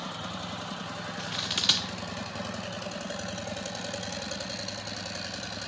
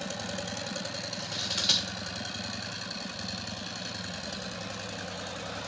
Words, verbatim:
(no speech)